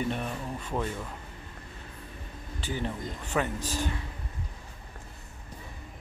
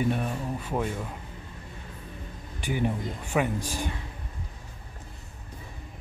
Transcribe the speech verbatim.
dinner for your dinner with your friends.